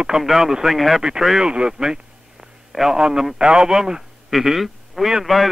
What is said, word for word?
come down to sing Happy Trails with me on the album. Mm-hmm. We invited